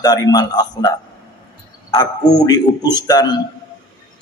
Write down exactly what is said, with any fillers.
makarimal akhlak. Aku diutuskan